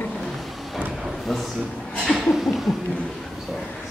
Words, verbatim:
Nasılsın?